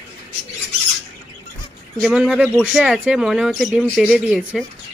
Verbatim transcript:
যেমনভাবে বসে আছে মনে হচ্ছে ডিম পেড়ে দিয়েছে।